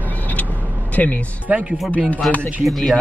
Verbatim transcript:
Timmy's. Thank you for being Classic for the G P S.